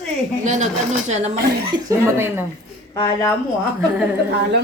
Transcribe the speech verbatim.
Na nag-ano siya, namatay. Namatay na. Kala mo ah. Kala